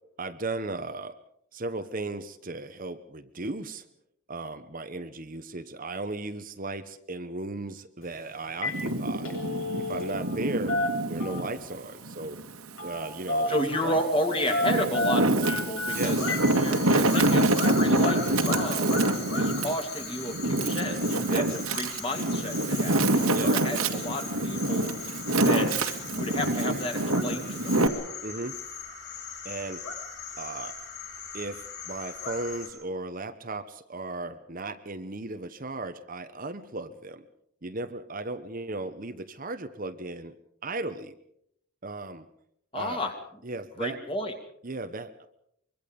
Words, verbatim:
I've done uh, several things to help reduce um, my energy usage. I only use lights in rooms that I occupy. If I'm not there, there are no lights on. So, uh, you know, So you're al- already ahead of a lot of people because yes, the thing is, every light that's on is costing you a few cents, and the yes, free mindset to have. You're yes. ahead of a lot of people that would have to have that explained to them. hmm And uh, if my phones or laptops are not in need of a charge, I unplug them. You never, I don't, you know, leave the charger plugged in idly. Um, uh, Ah, yeah, that, great point. yeah, that.